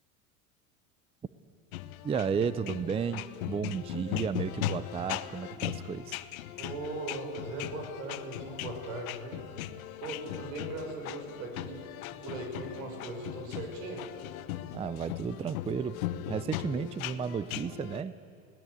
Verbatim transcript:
E aí, tudo bem? Bom dia, meio que boa tarde, como é que tá as coisas? Ô, Zé, boa tarde, muito boa tarde, né? Ô, tudo bem, graças a Deus por aqui. E por aí, como é que estão as coisas? Tudo certinho? Ah, vai tudo tranquilo. Recentemente eu vi uma notícia, né?